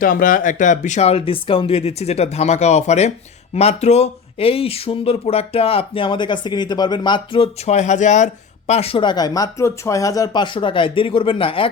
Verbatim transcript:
তো আমরা একটা বিশাল ডিসকাউন্ট দিয়ে দিচ্ছি, যেটা ধামাকা অফারে। মাত্র এই সুন্দর প্রোডাক্টটা আপনি আমাদের কাছ থেকে নিতে পারবেন মাত্র ছয় হাজার পাঁচশো টাকায়, মাত্র ছয় হাজার পাঁচশো টাকায়। দেরি করবেন না, এক